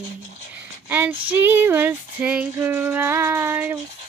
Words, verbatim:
and she was Tanqueray.